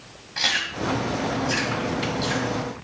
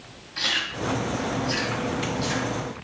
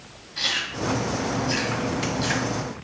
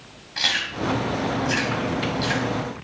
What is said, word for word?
(no speech)